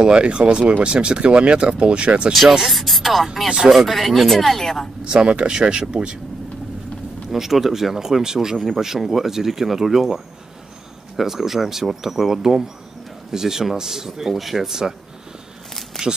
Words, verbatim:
И Хавазуева семьдесят километров, получается час сто метров, сорок минут. Налево. Самый кратчайший путь. Ну что, друзья, находимся уже в небольшом городе Ликино-Дулево. Разгружаемся вот такой вот дом. Здесь у нас получается